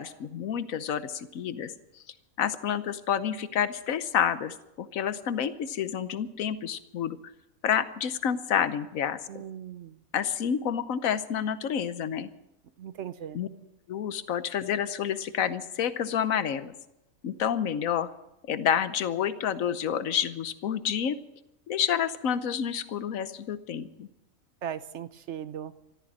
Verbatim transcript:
por muitas horas seguidas, as plantas podem ficar estressadas, porque elas também precisam de um tempo escuro para descansar, entre aspas. Hum, Assim como acontece na natureza, né? entendi. Muita luz pode fazer as folhas ficarem secas ou amarelas. Então, o melhor é dar de oito a doze horas de luz por dia e deixar as plantas no escuro o resto do tempo. Faz sentido.